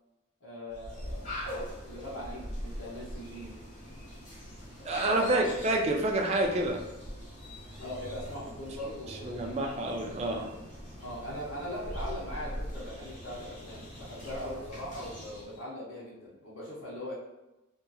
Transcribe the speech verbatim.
انا فاكر فاكر فاكر حاجه كده. اه يبقى اسمها حضور برضه مش مجمعها قوي. اه اه انا انا لا بتعلق معايا الفكره الاغاني بتاعت الافلام، بحبها قوي بصراحه وبتعلق بيها جدا وبشوفها اللي هو